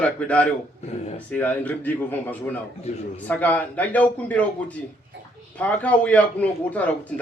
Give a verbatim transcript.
Kwedario sira ndribdi kuvomba zvonao saka ndaida ukumbira kuti paakauya kuno kutara kuti